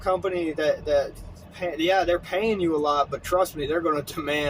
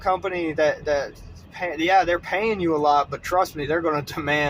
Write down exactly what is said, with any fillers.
company that, that pay, yeah, they're paying you a lot, but trust me, they're going to demand